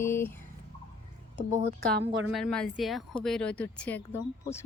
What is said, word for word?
তো বহুত কাম গরমের মাঝ দিয়া খুবই রোদ উঠছে একদম প্রচুর।